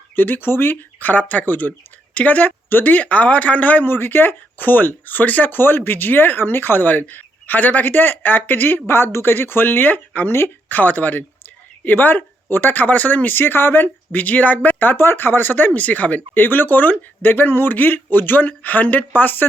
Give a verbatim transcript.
যদি খুবই খারাপ থাকে ওজন, ঠিক আছে। যদি আবহাওয়া ঠান্ডা হয় মুরগিকে খোল, সরিষা খোল ভিজিয়ে আপনি খাওয়াতে পারেন। হাজার পাখিতে এক কেজি বা দু কেজি খোল নিয়ে আপনি খাওয়াতে পারেন। এবার ওটা খাবারের সাথে মিশিয়ে খাওয়াবেন, ভিজিয়ে রাখবেন, তারপর খাবারের সাথে মিশিয়ে খাবেন। এইগুলো করুন, দেখবেন মুরগির ওজন হান্ড্রেড পার্সেন্ট